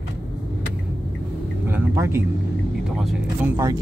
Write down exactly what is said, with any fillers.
Wala nang parking dito kasi itong parking